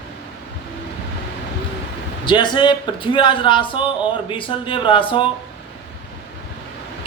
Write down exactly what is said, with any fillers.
जैसे पृथ्वीराज रासो और बीसलदेव रासो